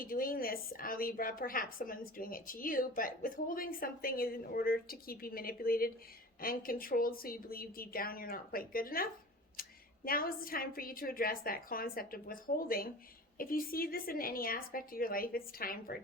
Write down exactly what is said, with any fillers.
doing this, uh, Libra, perhaps someone's doing it to you, but withholding something is in order to keep you manipulated and controlled, so you believe deep down you're not quite good enough. Now is the time for you to address that concept of withholding. If you see this in any aspect of your life, it's time for